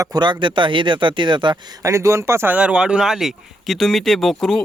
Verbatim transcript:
खुराक देता, हे देता, ते देता आणि दोन पाच हजार वाढून आले की तुम्ही ते बोकरू